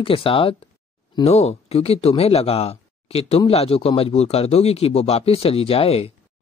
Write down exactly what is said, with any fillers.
के साथ? नो, क्योंकि तुम्हें लगा कि तुम लाजो को मजबूर कर दोगी कि वो वापस चली जाए।